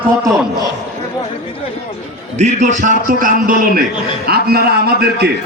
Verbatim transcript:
পতন দীর্ঘ সার্থক আন্দোলনে আপনারা আমাদেরকে